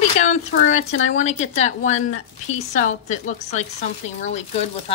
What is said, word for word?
Be going through it, and I want to get that one piece out that looks like something really good with